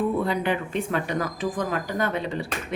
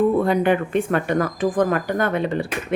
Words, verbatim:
Two hundred rupees மட்டும்தான், two four மட்டும்தான் available இருக்குது.